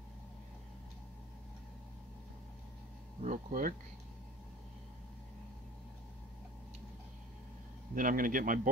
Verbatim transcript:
real quick. Then I'm going to get my